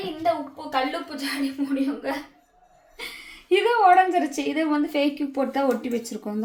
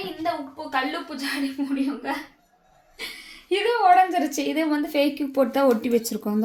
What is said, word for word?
இந்த உப்பு கல்லுப்பு ஜாடி முடியுங்க. இது உடஞ்சிருச்சு. இதை வந்து ஃபேக் போட்டு தான் ஒட்டி வச்சுருக்கோங்க.